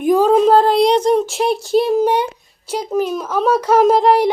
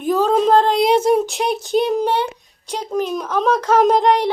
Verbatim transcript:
Yorumlara yazın, çekeyim mi çekmeyeyim mi, ama kamerayla